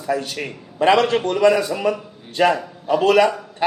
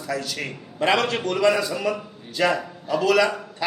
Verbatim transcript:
થાય છે. બરાબર છે. બોલવાના સંબંધ જાય, અબોલા